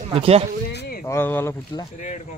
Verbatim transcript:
देखिए तल वाला फुटला।